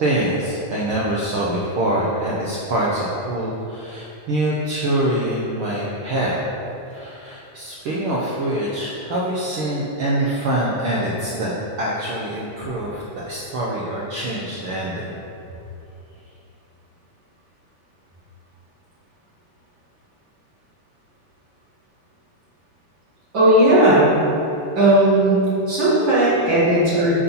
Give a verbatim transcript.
things I never saw before, and it sparks a whole new theory in my head. Speaking of which, have you seen any fan edits that actually improve the story or change the ending? Oh yeah. Um, some fan edits are